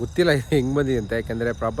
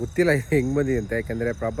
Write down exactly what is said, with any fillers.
ಗೊತ್ತಿಲ್ಲ ಹೆಂಗೆ ಬಂದಿದೆ ಅಂತ, ಯಾಕೆಂದರೆ ಪ್ರಾಪರ್